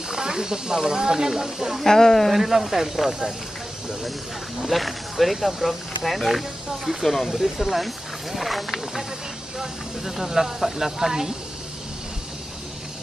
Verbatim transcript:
This is the flower of vanilla. Oh. Very long time process. Like, where it come from? France? Uh, Switzerland. Switzerland. This is the La, La Famille.